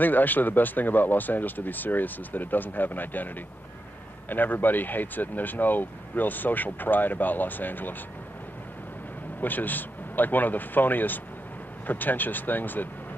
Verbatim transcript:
I think actually the best thing about Los Angeles, to be serious, is that it doesn't have an identity. And everybody hates it, and there's no real social pride about Los Angeles, which is like one of the phoniest, pretentious things that